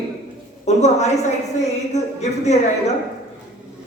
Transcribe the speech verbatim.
उनको हमारी साइड से एक गिफ्ट दिया जाएगा।